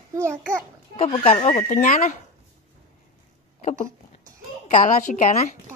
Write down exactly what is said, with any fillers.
Kebuka oh tuh nyana. Kebuk kala si kana.